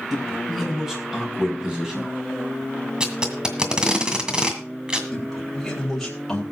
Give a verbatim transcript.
You put me in the most awkward position. You put me in the most awkward